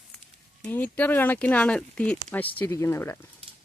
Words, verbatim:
Metre കണക്കിനാണ് തീ നശിച്ചിരിക്കുന്നത് ഇവിടെ.